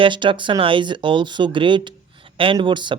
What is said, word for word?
destruction is also great. And what's up?